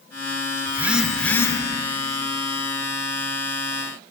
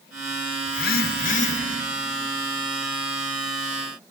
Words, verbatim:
(no speech)